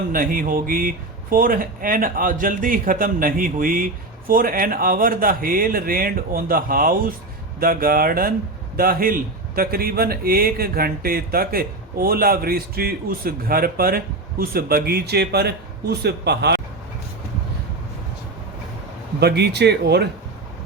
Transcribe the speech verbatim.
नहीं होगी for an जल्दी ख़त्म नहीं हुई for an hour the hell red on the house the garden the हिल तकरीबन एक घंटे तक ओलावृष्टि उस घर पर, उस बगीचे पर, उस पहाड़ बगीचे और